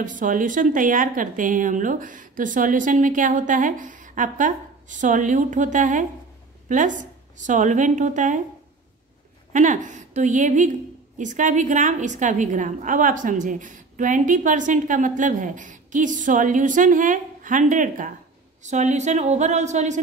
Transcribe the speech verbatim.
जब सॉल्यूशन तैयार करते हैं हम लोग तो सॉल्यूशन में क्या होता है, आपका सॉल्यूट होता है प्लस सॉल्वेंट होता है, है ना। तो ये भी, इसका भी ग्राम, इसका भी ग्राम। अब आप समझें, ट्वेंटी परसेंट का मतलब है कि सॉल्यूशन है हंड्रेड का, सॉल्यूशन ओवरऑल सॉल्यूशन